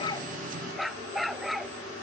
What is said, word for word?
(no speech)